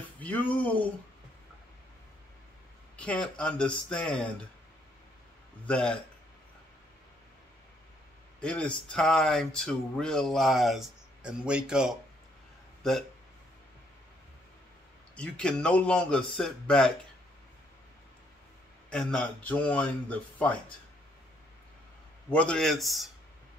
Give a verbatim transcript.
you can't understand that it is time to realize and wake up that you can no longer sit back and not join the fight. Whether it's